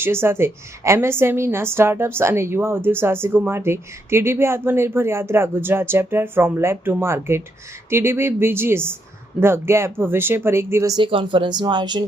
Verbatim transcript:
સાથે એમએસએમઈના સ્ટાર્ટઅપ્સ અને યુવા ઉદ્યોગ સાહસિકો માટે ટીડીબી આત્મનિર્ભર યાત્રા Gujarat chapter from lab to market ટીડીબી bridges the gap વિષય પર એક દિવસીય કોન્ફરન્સનું આયોજન